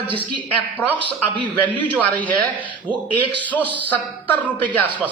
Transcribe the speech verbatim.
जिसकी अप्रॉक्स अभी वैल्यू जो आ रही है वो एक सौ सत्तर रुपए के आसपास